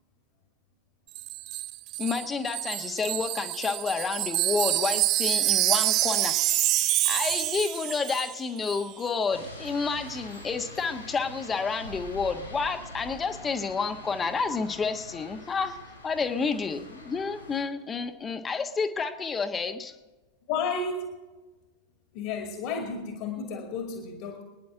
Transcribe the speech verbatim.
Imagine that time she said work can travel around the world while staying in one corner. I didn't even know that thing, oh God. Imagine a stamp travels around the world. What? And it just stays in one corner. That's interesting. Ah, what a riddle. Hmm, hmm, hmm, hmm. Are you still cracking your head? Why? Yes, why did the computer go to the doctor?